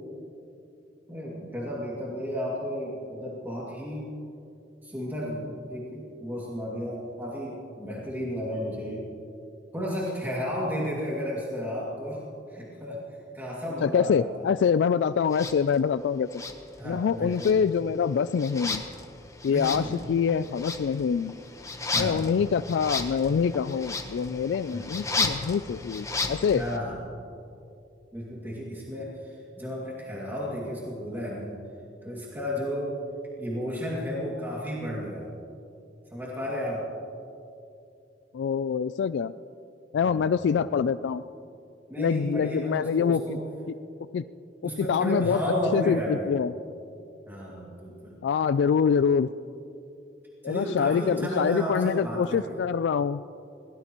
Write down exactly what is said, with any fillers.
अरे गजब! एकदम ये आपने मतलब बहुत ही सुंदर एक वो सुना दिया, काफी बेहतरीन लगा मुझे ये। थोड़ा सा ठहराव दे देते अगर इसमें आप तो खासा अच्छा मजा कैसे? आ जाता। ऐसे मैं बताता हूँ, ऐसे मैं बताता हूँ कैसे। मैं हाँ हूँ उन पे बिल्कुल। जो मेरा बस नहीं, ये आशिकी है हवस नहीं। मैं हाँ उन्हीं का था, मैं उन्हीं का हूँ, वो मेरे नहीं थी नहीं से थी। ऐसे। हाँ बिल्कुल। देखिए इसमें जब आपने ठहराव देके इसको बोला है ना, तो इसका जो इमोशन है वो काफी बढ़ गया। समझ पा रहे हैं आप? ओ ऐसा क्या? मैं मैं तो सीधा पढ़ देता हूँ। नहीं नहीं, लाइक लाइक पढ़िए मत मैंने ये उसको वो कि, उसको कि, वो, कि, वो उसमें किताब थोड़े में बहुत भाव अच्छे से अपने लिख डाले। दिया है। हाँ बिल्कुल। हाँ जरूर जरूर। मैं चलिए ना तो शायरी काफी कर अच्छा लगा शायरी आपसे पढ़ने का बात कोशिश करके। कर रहा हूँ।